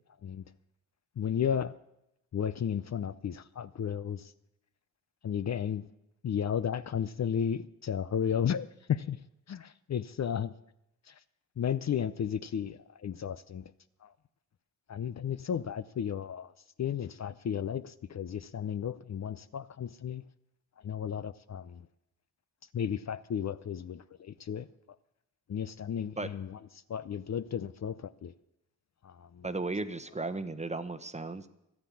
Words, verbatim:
And when you're working in front of these hot grills and you're getting yelled at constantly to hurry up, it's uh, mentally and physically exhausting. And, and it's so bad for your skin, it's bad for your legs because you're standing up in one spot constantly. I know a lot of um, maybe factory workers would relate to it, but when you're standing But in one spot, your blood doesn't flow properly. Um, by the way you're describing it, it almost sounds